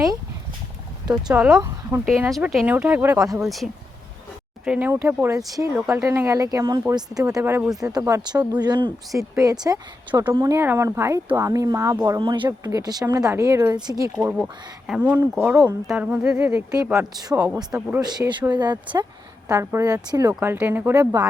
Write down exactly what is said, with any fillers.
নেই। তো চলো এখন ট্রেন আসবে, ট্রেনে উঠে একবারে কথা বলছি। ট্রেনে উঠে পড়েছি। লোকাল ট্রেনে গেলে কেমন পরিস্থিতি হতে পারে বুঝতে তো পারছো। দুজন সিট পেয়েছে, ছোটোমণি আর আমার ভাই। তো আমি, মা, বড়মণি সব গেটের সামনে দাঁড়িয়ে রয়েছি। কি করব, এমন গরম, তার মধ্যে দিয়ে দেখতেই পারছো অবস্থা পুরো শেষ হয়ে যাচ্ছে। তারপরে যাচ্ছি লোকাল ট্রেনে করে বাড়ি।